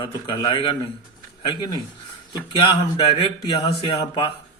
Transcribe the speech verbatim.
तो कहलाएगा नहीं, है कि नहीं। तो क्या हम डायरेक्ट यहाँ से यहाँ